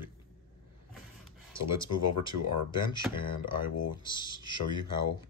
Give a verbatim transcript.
So let's move over to our bench and I will show you how